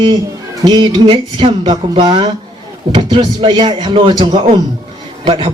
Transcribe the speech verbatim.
ngi dungai skam ba kumba upitros laya halo jongga om but